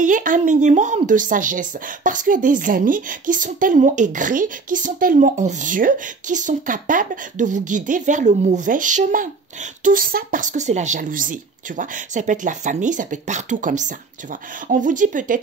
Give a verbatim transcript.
Ayez un minimum de sagesse, parce qu'il y a des amis qui sont tellement aigris, qui sont tellement envieux, qui sont capables de vous guider vers le mauvais chemin. Tout ça parce que c'est la jalousie, tu vois. Ça peut être la famille, ça peut être partout comme ça, tu vois. On vous dit peut-être